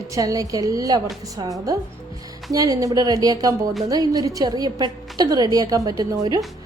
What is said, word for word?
ചാനലിലേക്ക് എല്ലാവർക്കും സ്വാഗതം. ഞാൻ ഇന്നിവിടെ റെഡിയാക്കാൻ പോകുന്നത് ഇന്നൊരു ചെറിയ പെട്ടെന്ന് റെഡിയാക്കാൻ പറ്റുന്ന ഒരു